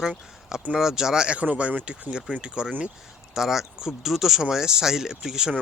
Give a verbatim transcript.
আপনারা যারা এখনও বায়োমেট্রিক ফিঙ্গারপ্রিন্টটি করেননি তারা খুব দ্রুত সময়ে সাহিল অ্যাপ্লিকেশনের